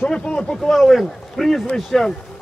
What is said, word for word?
Що ви поклали прізвища